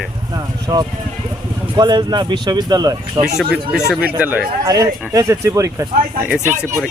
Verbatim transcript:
না সব কলেজ না বিশ্ববিদ্যালয় বিশ্ববিদ্যালয় আর এসএসসি পরীক্ষা এসএসসি পরীক্ষা